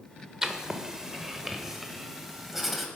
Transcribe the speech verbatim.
(no speech)